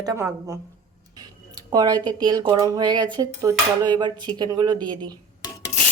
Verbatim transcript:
এটা মাখবো। কড়াইতে তেল গরম হয়ে গেছে, তো চলো এবার চিকেনগুলো দিয়ে দিই।